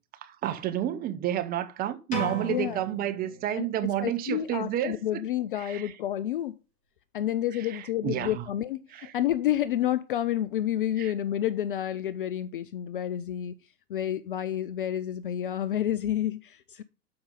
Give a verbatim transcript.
Afternoon, they have not come. Normally, they Yeah, come by this time. The morning especially shift is after this. delivery guy would call you, and then they say that say that they're Yeah. coming. And if they did not come in maybe maybe in a minute, then I'll get very impatient. Where is he? Where why is where is this bhaiya? Where is he? So,